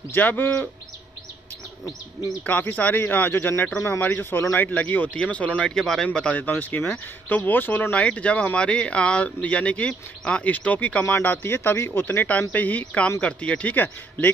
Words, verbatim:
जब काफ़ी सारी जो जनरेटरों में हमारी जो सोलोनाइट लगी होती है, मैं सोलोनाइट के बारे में बता देता हूँ इसकी मैं। तो वो सोलोनाइट जब हमारी यानी कि स्टॉप की कमांड आती है तभी उतने टाइम पे ही काम करती है, ठीक है। लेकिन